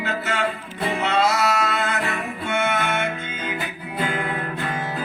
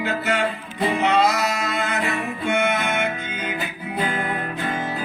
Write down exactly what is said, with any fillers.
Nakabuhay